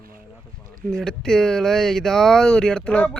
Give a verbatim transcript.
இந்த இடத்துல ஏதாவது ஒரு இடத்துல